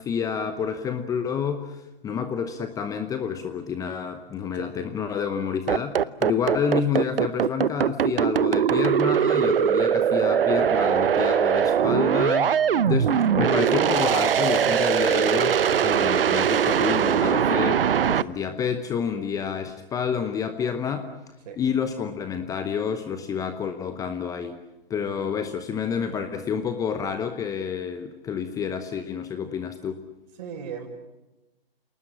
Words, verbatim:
hacía, por ejemplo, no me acuerdo exactamente porque su rutina no, me la, tengo, no la tengo memorizada, pero igual el mismo día que hacía press banca hacía algo de pierna y otro día que hacía pierna metía algo de espalda. Entonces me pareció un poco raro, un día pecho, un día espalda, un día pierna y los complementarios los iba colocando ahí. Pero eso, simplemente me pareció un poco raro que, que lo hiciera así y no sé qué opinas tú. Sí,